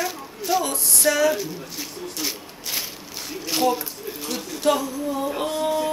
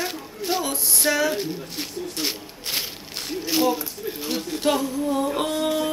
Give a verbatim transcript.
とさ北斗